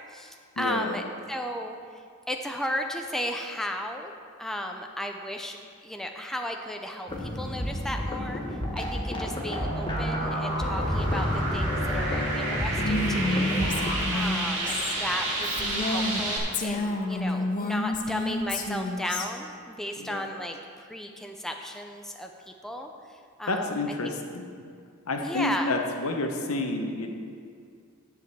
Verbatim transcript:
Um, Yeah. so it's hard to say how. Um, I wish, you know, how I could help people notice that more. I think in just being open and talking about the things that are interesting to me, um, that would be helpful in, you know, not dumbing myself down based on like preconceptions of people. That's Um, I think, interesting. I think yeah, that what you're saying, it